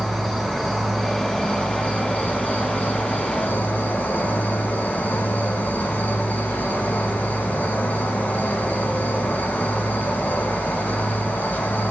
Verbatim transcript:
(no speech)